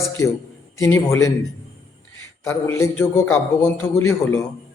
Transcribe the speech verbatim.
কেউ তিনি ভোলেননি। তার উল্লেখযোগ্য কাব্যগ্রন্থগুলি হল